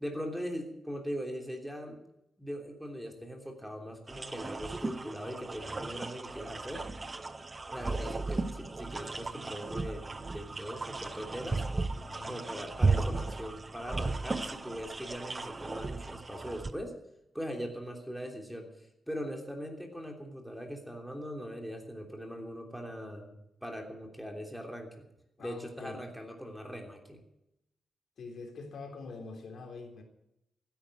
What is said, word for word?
De pronto, dieci- como te digo, dieciséis ya, de- cuando ya estés enfocado más como que en algo estructurado y que tengas algo grande que quieras hacer, la verdad sí que si, si quieres puedes comprar uno de, de dos o cuatro teras, como para, para información, para arrancar, si tú ves que ya necesitas más espacio después, pues ahí ya tomas tú la decisión. Pero honestamente con la computadora que estás armando no deberías tener problema alguno para, para como que dar ese arranque. De Ah, hecho, ok. estás arrancando con una Remaking. Sí, sí, es que estaba como emocionado ahí.